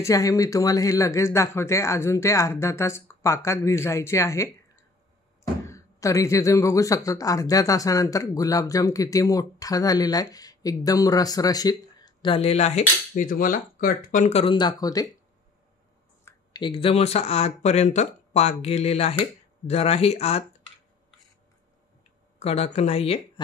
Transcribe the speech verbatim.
जे आहे मी तुम्हाला हे लगेच दाखवते, अजून ते अर्धा तास पाकात भिजायचे आहे। तर इथे तुम्ही बघू शकता अर्ध्या तासानंतर गुलाबजाम किती मोठा झालेला आहे, एकदम रसरशीत झालेला आहे। मी तुम्हाला कट पण करून दाखवते। एकदम असा आतपर्यंत पाक गेलेला आहे, जराही आत कडक नाहीये।